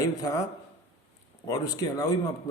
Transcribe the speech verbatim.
था और उसके अलावा भी मैं आपको